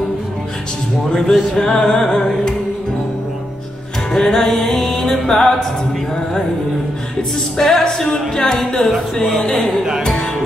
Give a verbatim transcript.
She's one of a kind, and I ain't about to deny it. It's a special kind of feeling.